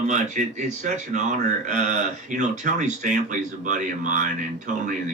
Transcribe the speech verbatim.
much. It, it's such an honor. Uh, you know, Tony Stampley is a buddy of mine, and Tony and the